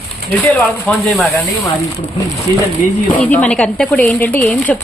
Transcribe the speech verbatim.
Retail వాళ్ళకి phone చేయమాకండి. మరి ఇప్పుడు సీజన్ బిజీ. ఇది మనకంతా కూడా ఏంటంటే ఏం చెప్తారు